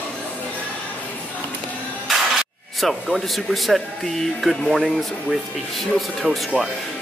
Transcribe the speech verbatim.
So, going to superset the good mornings with a heels to toe squat.